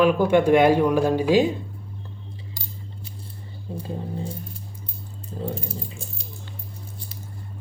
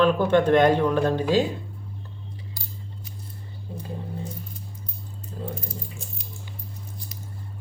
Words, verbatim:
వాళ్ళకు పెద్ద వాల్యూ ఉండదండి ఇది. ఇంకేమన్నా